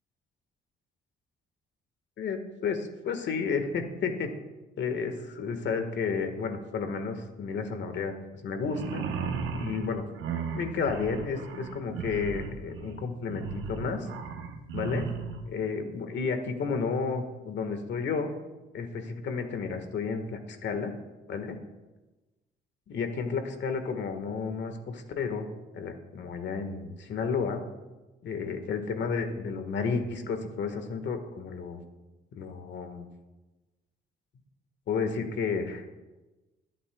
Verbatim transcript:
Eh, pues, pues sí, eh, es, sabes que, bueno, por lo menos a mí la zanahoria pues me gusta y bueno, me queda bien, es, es como que eh, un complementito más, ¿vale? Eh, bu- y aquí como no, donde estoy yo, específicamente, mira, estoy en Tlaxcala, ¿vale? Y aquí en Tlaxcala como no, no es costero, eh, como allá en Sinaloa, eh, el tema de, de los mariscos y todo ese asunto, como lo, lo puedo decir que